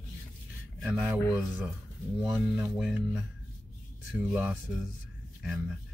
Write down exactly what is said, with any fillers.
and I was one win, two losses, and